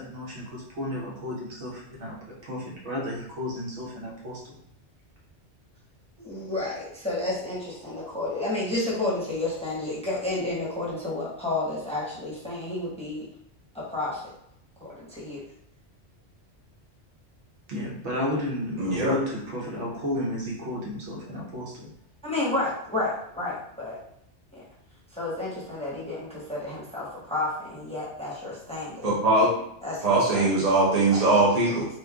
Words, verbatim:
notion because Paul never called himself you know, a prophet. Rather, he calls himself an apostle. Right. So that's interesting. According, I mean, just according to your standard, and then according to what Paul is actually saying, he would be a prophet, according to you. Yeah, but I wouldn't yeah. go to prophet. I'll call him as he called himself, an apostle. I mean, right, right, right, but yeah. So it's interesting that he didn't consider himself a prophet, and yet that's your standard. But Paul, that's Paul said he was all things to all people.